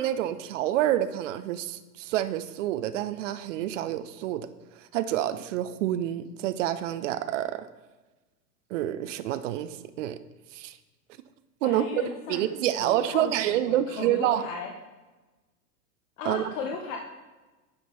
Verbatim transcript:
那种调味儿的可能是算是素的，但是它很少有素的，它主要就是荤，再加上点儿，嗯，什么东西，嗯，不能说明显，我说感觉你都可知道。刘海啊，嗯可刘海